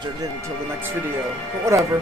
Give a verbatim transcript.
Until the next video, but whatever.